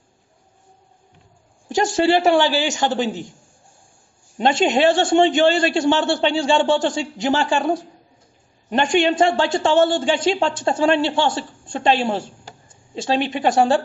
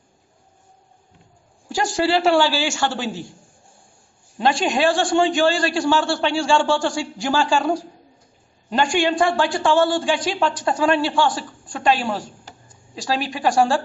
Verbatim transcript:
वुचस शरीयतन लगे हदबंदी ना हेजस मज जायज अकिस मर्दस पन्निस गर बचस जिमा करनस ना ये सात बच्चे तवल्लुद गि पे तथ वन निफास सह टाइम इस्लामी फिकस अंदर